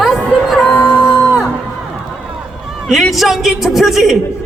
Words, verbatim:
맞습니다. 일정기 투표지